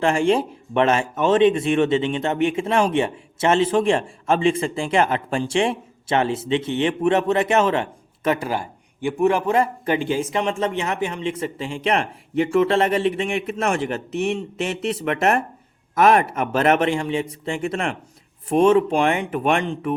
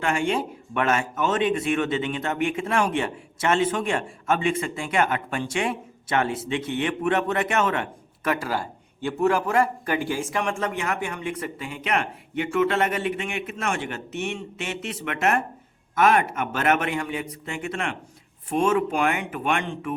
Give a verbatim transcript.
छोटा है ये बड़ा है, और एक जीरो दे देंगे तो अब ये कितना हो गया, चालीस हो गया। अब लिख सकते हैं क्या, आठ पंचे चालीस। देखिए ये पूरा पूरा क्या हो रहा है, कट रहा है, ये पूरा पूरा कट गया। इसका मतलब यहाँ पे हम लिख सकते हैं क्या, ये टोटल अगर लिख देंगे कितना हो जाएगा, तीन तैंतीस बटा आठ। अब बराबर ही हम लिख सकते हैं कितना, फोर पॉइंट वन टू